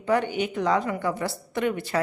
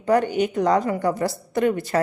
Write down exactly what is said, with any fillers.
पर एक लाल रंग का वस्त्र बिछाया